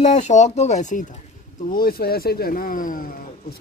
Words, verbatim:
शौक तो वैसे ही था, तो वो इस वजह से जो है ना